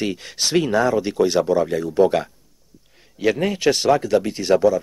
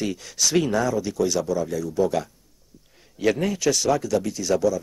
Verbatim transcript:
svi narodi koji zaboravljaju Boga. Jer neće svagda biti zaboravljen